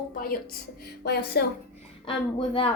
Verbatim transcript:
by, your, by yourself um, without